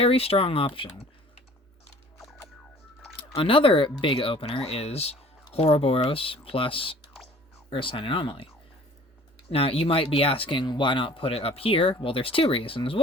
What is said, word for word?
very strong option. Another big opener is Ouroboros plus Ursine Anomaly. Now, you might be asking, why not put it up here? Well, there's two reasons.